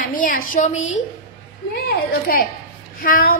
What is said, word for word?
Mia, show me. Yes, okay. How